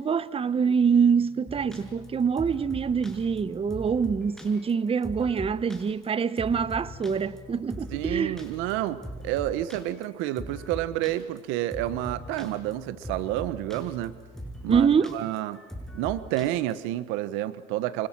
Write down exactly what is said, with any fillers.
confortável em escutar isso, porque eu morro de medo de, ou me sentir envergonhada de parecer uma vassoura. Sim, não, é, isso é bem tranquilo, por isso que eu lembrei, porque é uma, tá, é uma dança de salão, digamos, né? Mas uhum. ela não tem, assim, por exemplo, toda aquela...